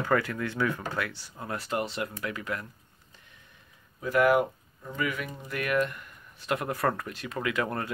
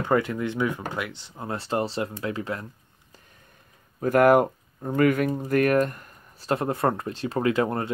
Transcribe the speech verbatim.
Separating these movement plates on a Style seven Baby Ben without removing the uh, stuff at the front, which you probably don't want to do.